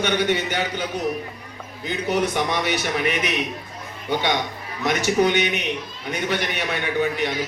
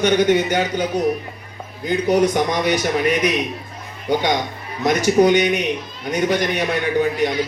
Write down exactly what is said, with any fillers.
తరగతి విద్యార్థులకు వీడ్కోలు సమావేశం అనేది ఒక మరిచిపోలేని అనిర్వచనీయమైనటువంటి అనుభవం.